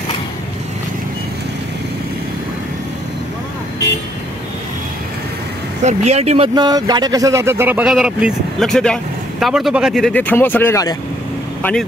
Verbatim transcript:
Sir BRT मधनं गाड्या कशा जातात जरा बघा, जरा प्लीज लक्ष द्या. ताबडतोब बघा, तिथे ते थांबवा सगळ्या गाड्या आणि